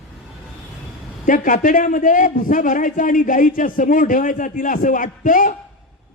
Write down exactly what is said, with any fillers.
त्या कातड्यामध्ये भुसा भरायचा आणि गाईच्या समोर ठेवायचा. तिला असं वाटतं